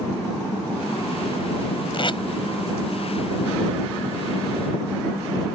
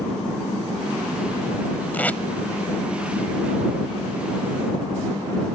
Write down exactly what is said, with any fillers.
(no speech)